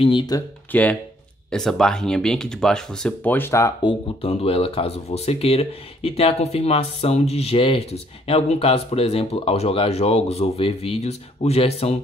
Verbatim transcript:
finita, que é essa barrinha bem aqui de baixo. Você pode estar ocultando ela caso você queira. E tem a confirmação de gestos. Em algum caso, por exemplo, ao jogar jogos ou ver vídeos, os gestos são